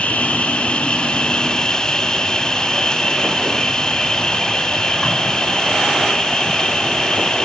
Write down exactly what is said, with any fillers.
(no speech)